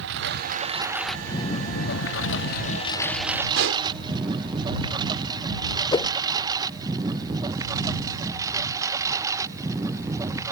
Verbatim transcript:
(no speech)